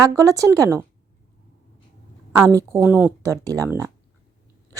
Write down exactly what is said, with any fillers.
নাক গলাচ্ছেন কেন? আমি কোনো উত্তর দিলাম না।